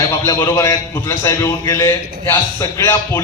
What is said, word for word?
आपल्या बरोबर आहेत, मुतलक साहेब येऊन गेले. ह्या सगळ्या